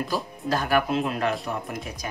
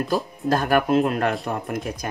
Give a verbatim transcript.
तो धागा पण गुंडाळतो आपण त्याच्या